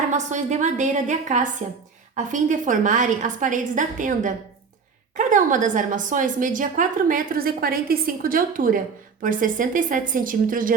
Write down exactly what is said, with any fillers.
armações de madeira de acácia, a fim de formarem as paredes da tenda. Cada uma das armações media quatro metros e quarenta e cinco de altura, por sessenta e sete centímetros de